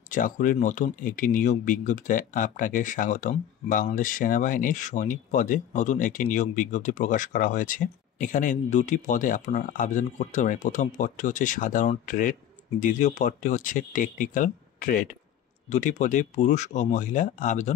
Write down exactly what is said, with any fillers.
চাকুরির নতুন একটি নিয়োগ বিজ্ঞপ্তিতে আপনাকে স্বাগতম। বাংলাদেশ সেনাবাহিনীর সৈনিক পদে নতুন একটি নিয়োগ বিজ্ঞপ্তি প্রকাশ করা হয়েছে। এখানে দুটি পদে আপনারা আবেদন করতে পারেন। প্রথম পদটি হচ্ছে সাধারণ ট্রেড, দ্বিতীয় পদটি হচ্ছে টেকনিক্যাল ট্রেড। দুটি পদে পুরুষ ও মহিলা আবেদন